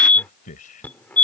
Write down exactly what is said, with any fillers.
or fish.